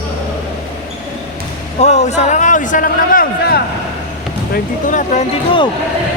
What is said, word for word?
Oh, isa lang ako, isa lang naman. twenty-two na, twenty-two.